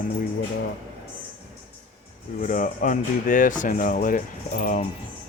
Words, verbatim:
And we would uh, we would uh, undo this and uh, let it um,